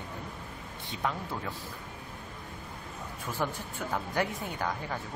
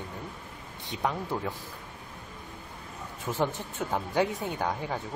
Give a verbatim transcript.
는 기방도령, 조선 최초 남자 기생이다 해가지고